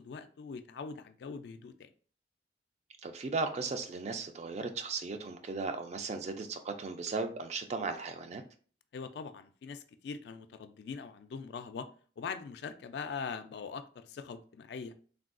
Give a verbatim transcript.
وقته ويتعود على الجو بهدوء تاني. طب في بقى قصص لناس اتغيرت شخصيتهم كده أو مثلا زادت ثقتهم بسبب أنشطة مع الحيوانات؟ أيوه طبعًا، في ناس كتير كانوا مترددين أو عندهم رهبة، وبعد المشاركة بقى بقوا أكتر ثقة واجتماعية.